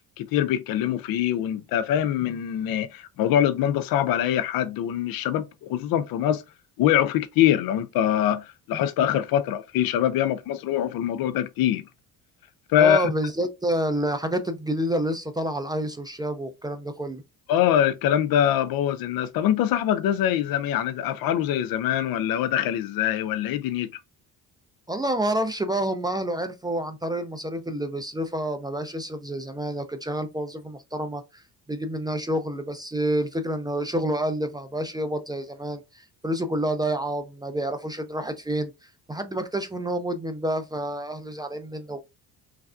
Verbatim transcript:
كتير بيتكلّموا فيه، وأنت فاهم إن موضوع الإدمان ده صعب على أي حد، وإن الشباب خصوصًا في مصر وقعوا فيه كتير، لو أنت لاحظت آخر فترة في شباب ياما في مصر وقعوا في الموضوع ده كتير. ف آه، بالذات الحاجات الجديدة اللي لسه طالعة الأيس والشاب والكلام ده كله. آه، الكلام ده بوّظ الناس. طَب أنت صاحبك ده زي زم يعني أفعاله زي زمان والّا هو دخل إزاي والّا إيه دنيته؟ والله ما أعرفش بقى هم أهله عرفوا عن طريق المصاريف اللي بيصرفها، ما بقاش يصرف زي زمان، هو كان شغال في وظيفة محترمة بيجيب منها شغل، بس الفكرة إنه شغله قَل فما بقاش يقبض زي زمان، فلوسه كلها ضايعة، ما بيعرفوش راحت فين، لحد ما اكتشفوا إن هو مدمن بقى، فأهله زعلانين منه.